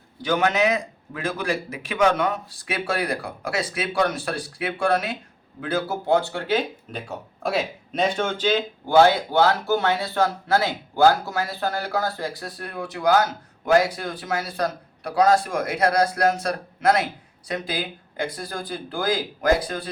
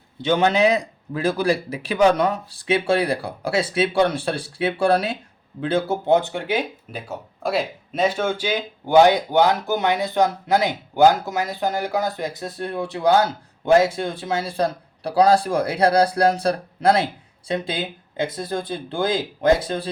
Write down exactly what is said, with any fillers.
जो मैंने वीडियो को देखी पारन स्किप कर देख ओके स्किप करनी सॉरी स्किप करनी वीडियो को पॉज करके देखो ओके नेक्स्ट होचे वाई वन को माइनस वन ना नहीं वन को माइनस वन कौन आस एक्स होची वन वाई एक्स होची माइनस वन तो कौन आसो ये आसले आंसर ना नहीं सेमती एक्स होची दुई वाई एक्स होची